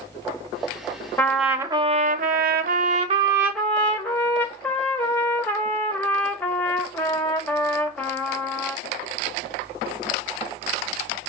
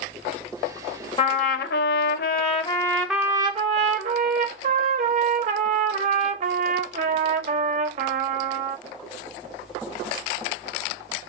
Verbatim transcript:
(no speech)